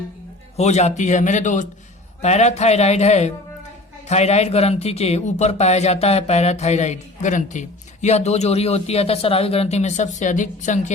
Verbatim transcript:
हो जाती है। मेरे दोस्त, पैराथायराइड है, थायराइड ग्रंथि के ऊपर पाया जाता है पैराथायराइड ग्रंथि। यह दो जोड़ी होती है अतः स्रावी ग्रंथि में सबसे अधिक संख्या